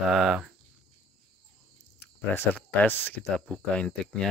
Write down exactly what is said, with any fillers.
pressure test, kita buka intake-nya.